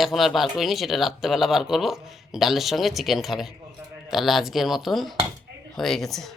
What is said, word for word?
এখন আর বার করিনি, সেটা রাত্রেবেলা বার করব, ডালের সঙ্গে চিকেন খাবে। তাহলে আজকের মতন হয়ে গেছে।